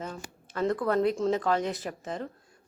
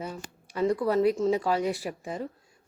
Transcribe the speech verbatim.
అందుకు one week ముందే call చేసి చెప్తారు.